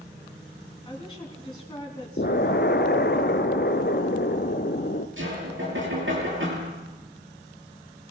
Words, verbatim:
I wish I could describe that story.